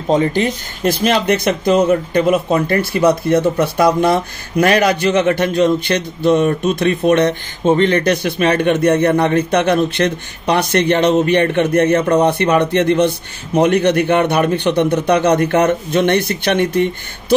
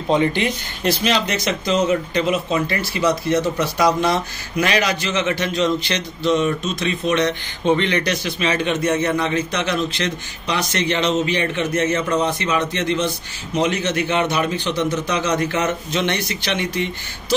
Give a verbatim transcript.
Polity. इसमें आप देख सकते हो, अगर टेबल ऑफ कंटेंट्स की बात की जाए तो प्रस्तावना, नए राज्यों का गठन जो अनुच्छेद टू थ्री फोर है वो भी लेटेस्ट इसमें ऐड कर दिया गया। नागरिकता का अनुच्छेद पांच से ग्यारह वो भी ऐड कर दिया गया। प्रवासी भारतीय दिवस, मौलिक अधिकार, धार्मिक स्वतंत्रता का अधिकार, जो नई शिक्षा नीति। तो